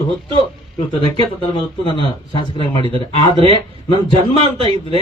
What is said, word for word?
ಹೊತ್ತು ಇವತ್ತು ರೆಕ್ಕೆ ತತ್ತಲ ಮೇಲೆ ಹೊತ್ತು ನನ್ನ ಶಾಸಕರಾಗಿ ಮಾಡಿದ್ದಾರೆ. ಆದ್ರೆ ನನ್ನ ಜನ್ಮ ಅಂತ ಇದ್ರೆ